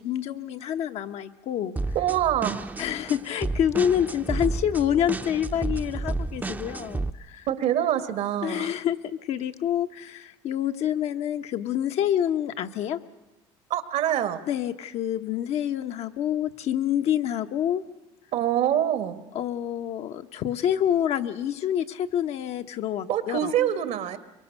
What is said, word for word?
김종민 하나 남아있고 우와 그분은 진짜 한 십오 년째 일박 이일을 하고 계시고요. 와 대단하시다. 그리고 요즘에는 그 문세윤 아세요? 어 알아요. 네, 그 문세윤하고 딘딘하고 어. 어 조세호랑 이준이 최근에 들어왔고요. 어 조세호도 나와요?